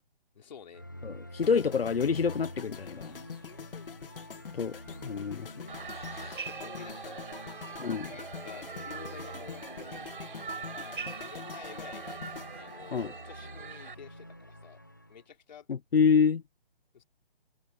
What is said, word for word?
そうね。ひどいところがよりひどくなってくるんじゃないかなと思います。うん。うん。めちゃくちゃ。へえ。